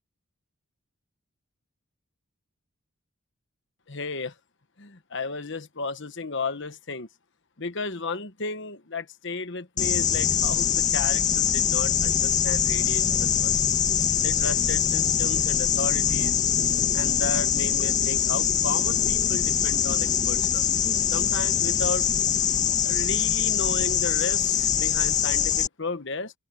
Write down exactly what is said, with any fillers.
Hey, I was just processing all these things because one thing that stayed with me is like how the characters did not understand radiation at first. They trusted systems and authorities, and that made me think how common people depend on experts now. Sometimes without really knowing the risks behind scientific progress.